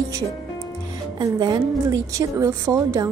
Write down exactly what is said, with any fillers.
leach it, and then the leach it will fall down